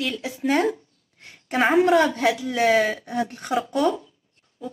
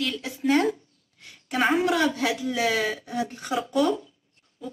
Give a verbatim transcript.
الاسنان كنعمرها بهاد هاد الخرقوم